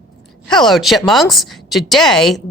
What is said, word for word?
Hello, chipmunks. Today,